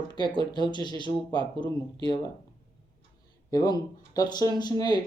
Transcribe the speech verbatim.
ଅଟକା କରିଥାଉଛେ ସେ ସବୁ ପାପରୁ ମୁକ୍ତି ହେବା ଏବଂ ତତ୍ସଙ୍ଗେ ସଙ୍ଗେ